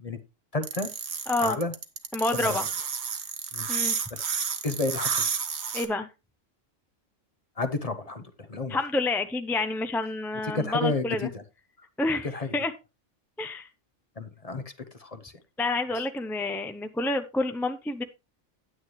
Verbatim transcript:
من التالتة اه على لما هو ضربها. الرابعة. مم. مم. بس كسبة ايه اللي حصل؟ ايه بقى؟ عدت رابعة الحمد لله من أول مرة. الحمد لله اكيد يعني مش دي كانت هنغلط حاجة كل ده. جديدة، دي كانت حاجة كان unexpected خالص يعني. لا انا عايزه اقول لك ان ان كل كل مامتي بت